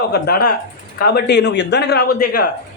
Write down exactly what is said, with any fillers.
ఒక దడ. కాబట్టి నువ్వు యుద్ధానికి రావద్దేక